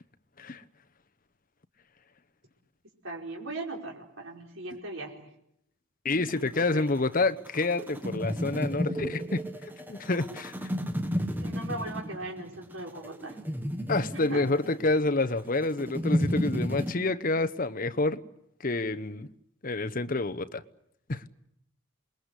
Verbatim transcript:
Está bien, voy a anotarlo para mi siguiente viaje. Y si te quedas en Bogotá, quédate por la zona norte. No me vuelvo a quedar en el centro de Bogotá. Hasta mejor te quedas en las afueras, en otro sitio que se llama Chía, queda hasta mejor que en, en el centro de Bogotá.